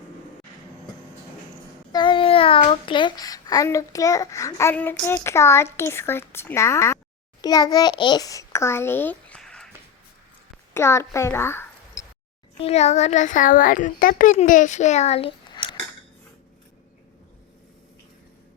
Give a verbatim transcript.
అందుకే అందుకే క్లాత్ తీసుకొచ్చిన ఇలాగా వేసుకోవాలి క్లాత్ పైన. ఇలాగ నా సామాన్ అంతా పిండేసేయాలి.